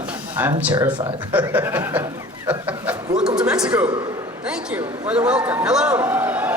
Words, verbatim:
I'm terrified. Welcome to Mexico. Thank you for the welcome. Hello.